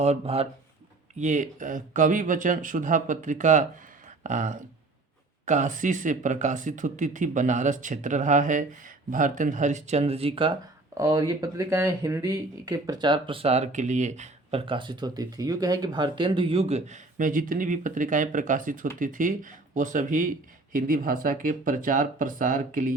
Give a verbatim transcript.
और भार ये कवि वचन सुधा पत्रिका आ, काशी से प्रकाशित होती थी, बनारस क्षेत्र रहा है भारतेंद्र हरिश्चंद्र जी का। और ये पत्रिकाएं हिंदी के प्रचार प्रसार के लिए प्रकाशित होती थी। यूँ कहें कि भारतेंदु युग में जितनी भी पत्रिकाएं प्रकाशित होती थी वो सभी हिंदी भाषा के प्रचार प्रसार के लिए